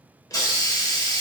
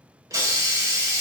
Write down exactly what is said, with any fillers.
(no speech)